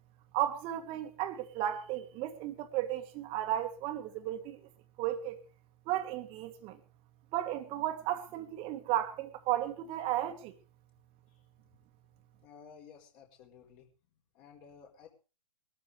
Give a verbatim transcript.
Observing and reflecting, misinterpretation arise when visibility is equated with engagement, but introverts are simply interacting according to their energy. Uh, yes, absolutely. And uh, I